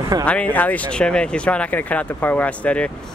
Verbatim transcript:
I mean, at least trim it. He's probably not gonna cut out the part where I stutter.